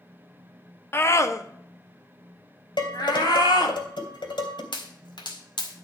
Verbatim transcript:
Ah!